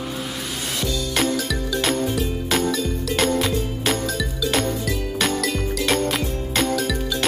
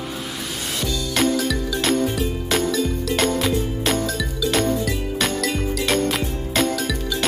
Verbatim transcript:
(no speech)